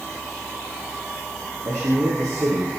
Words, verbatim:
As she neared the city,